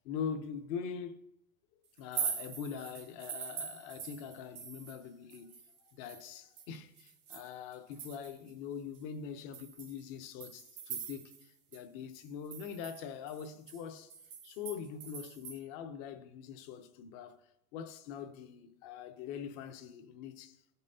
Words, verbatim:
You know, du- during uh, Ebola, uh, I think I can remember vividly that uh, people, are, you know, you made mention people using salt to take their bath. You know, knowing that uh, I was, it was so ridiculous to me. How would I be using salt to bath? What's now the uh, the relevancy in it?